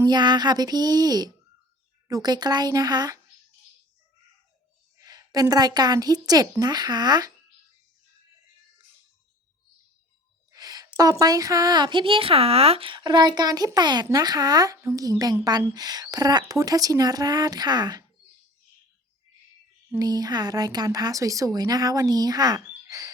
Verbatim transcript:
ยาค่ะพี่ๆดูใกล้ๆนะคะเป็นรายการที่เจ็ดนะคะต่อไปค่ะพี่ๆค่ะรายการที่แปดนะคะน้องหญิงแบ่งปันพระพุทธชินราชค่ะนี่ค่ะรายการพระสวยๆนะคะวันนี้ค่ะ